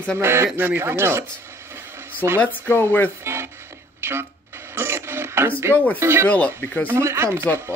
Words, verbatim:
I'm not getting anything else. So let's go with let's go with Philip because he comes up